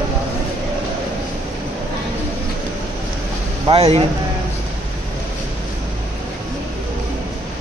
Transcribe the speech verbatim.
Bye.